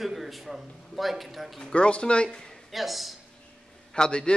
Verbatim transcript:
Cougars from Blank, Kentucky. Girls tonight? Yes. How'd they do?